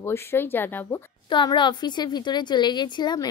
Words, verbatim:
অবশ্যই জানাবো। তো আমরা অফিসের ভিতরে চলে গেছিলাম